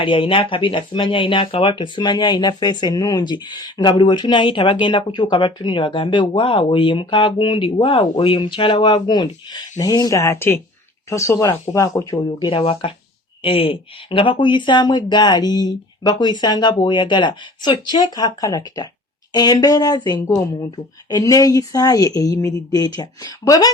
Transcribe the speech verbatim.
ali alina akabina simanyi alina akawato simanyi alina feesi ennungi nga buli we tunayita bagenda kukyuka batunire bagambe waawo oyo mukagundi waawo oyo mukyala wa gundi naye ng'ate tosobola kubaako ky'oyogera waka eh nga bakuyisaamu eggaali bakuyisanga bw'oyagala so check her character embeera ze ng'omuntu enneeyisaaye eyimiridde etya bwe